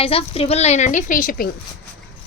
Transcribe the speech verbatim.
Price of triple nine అండి, free shipping.